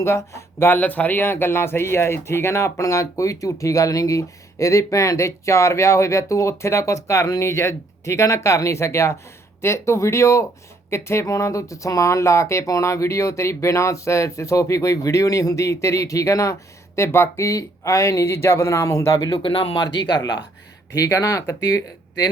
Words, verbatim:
गल सारियां गल्लां सही है, ठीक है ना, अपना कोई झूठी गल नहीं गी। ਇਹਦੀ ਭੈਣ ਦੇ चार ਵਿਆਹ ਹੋਏ ਵੇ, ਤੂੰ ਉੱਥੇ ਦਾ ਕੁਛ ਕਰ ਨਹੀਂ, ਠੀਕ ਹੈ ਨਾ, ਕਰ ਨਹੀਂ ਸਕਿਆ। ਤੇ ਤੂੰ ਵੀਡੀਓ ਕਿੱਥੇ ਪਾਉਣਾ, ਤੂੰ ਸਮਾਨ ਲਾ ਕੇ ਪਾਉਣਾ ਵੀਡੀਓ, ਤੇਰੀ ਬਿਨਾਂ ਸੋਫੀ ਕੋਈ ਵੀਡੀਓ ਨਹੀਂ ਹੁੰਦੀ ਤੇਰੀ, ਠੀਕ ਹੈ ਨਾ। ਤੇ ਬਾਕੀ ਐਂ ਨਹੀਂ ਜੀਜਾ ਬਦਨਾਮ ਹੁੰਦਾ, ਬਿੱਲੂ ਕਿੰਨਾ ਮਰਜ਼ੀ ਕਰ ਲਾ, ਠੀਕ ਹੈ ਨਾ। ਕੱਤੀ